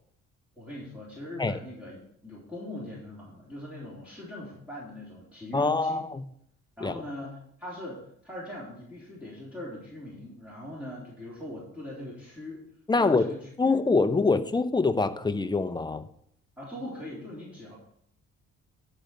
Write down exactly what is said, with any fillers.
我跟你说，其实日本哎，那个有公共健身房的，就是那种市政府办的那种体育中心。哦，了，然后呢，它是它是这样，你必须得是这儿的居民。然后呢，就比如说我住在这个区，那我那我这个区租户如果租户的话可以用吗？啊，租户可以，就是你只要